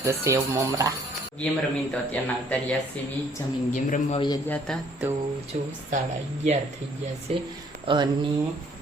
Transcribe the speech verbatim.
સેવ મમરા ગેમ રમીને તો અત્યારના ઉતાર્યા સીવી જમીન ગેમ રમવા ગયા હતા. તો જો સાડા અગિયાર થઈ ગયા છે અને